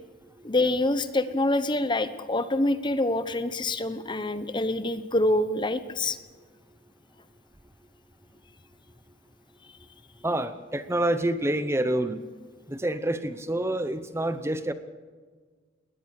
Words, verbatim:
They use technology like automated watering system and L E D grow lights. Ah, technology playing a role. That's interesting. So it's not just